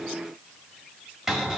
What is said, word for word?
(no speech)